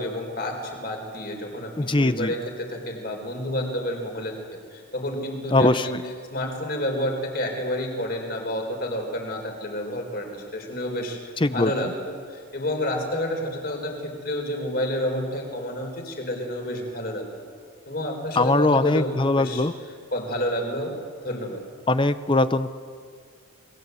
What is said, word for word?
এবং কাজ বাদ দিয়ে যখন আপনি জি, জি। পরিবারের ক্ষেত্রে থাকেন বা বন্ধু-বান্ধবের মহলে থাকেন, তখন কিন্তু যে আপনি অবশ্যই। স্মার্টফোনের ব্যবহারটাকে একেবারেই করেন না বা অতটা দরকার না থাকলে ব্যবহার করেন না, সেটা শুনেও বেশ ঠিক ভালো বলছেন। লাগলো। এবং রাস্তাঘাটে সচেতনতার ক্ষেত্রেও যে মোবাইলের ব্যবহারটাকে কমানো উচিত, সেটা জেনেও বেশ ভালো লাগলো। এবং আপনার সাথে আমারও কথা অনেক বলেও ভালো কিন্তু বেশ লাগলো। ক ভালো লাগলো। ধন্যবাদ। অনেক পুরাতন